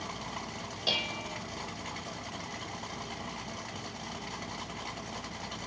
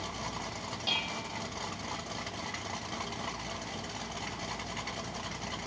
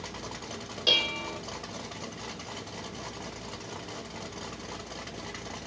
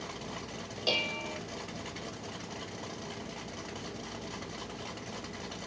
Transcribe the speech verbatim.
(no speech)